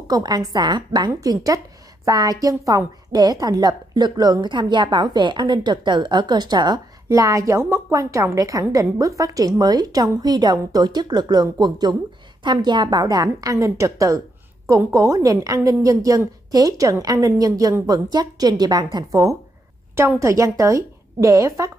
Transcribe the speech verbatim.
công an xã bán chuyên trách và dân phòng để thành lập lực lượng tham gia bảo vệ an ninh trật tự ở cơ sở là dấu mốc quan trọng để khẳng định bước phát triển mới trong huy động tổ chức lực lượng quần chúng tham gia bảo đảm an ninh trật tự, củng cố nền an ninh nhân dân, thế trận an ninh nhân dân vững chắc trên địa bàn thành phố. Trong thời gian tới, để phát